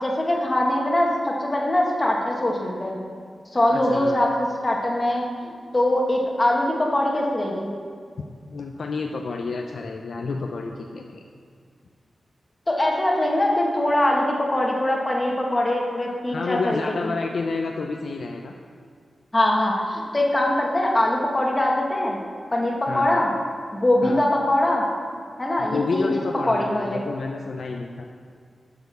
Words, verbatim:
जैसे कि खाने में ना सबसे पहले ना स्टार्टर सोच लेते हैं। सॉल्व हो अच्छा। गया उस हिसाब से स्टार्टर में। तो एक आलू की पकौड़ी कैसी रहेगी? पनीर पकौड़ी अच्छा रहेगी, आलू पकौड़ी ठीक रहेगी। तो ऐसे रख लेंगे ना, फिर थोड़ा आलू की पकौड़ी, थोड़ा पनीर पकौड़े, थोड़े तीन हाँ चार मतलब तरीके ज्यादा की। वैरायटी रहेगा तो भी सही रहेगा। हाँ हाँ, तो एक काम करते हैं, आलू पकौड़ी डाल देते हैं, पनीर हाँ पकौड़ा, गोभी का हाँ। पकौड़ा, है ना, ये गोभी का तीन भी चीज पकौड़ा पकौड़ी में आता हो है, ये तो जाएगी। मैंने सुना ही नहीं था।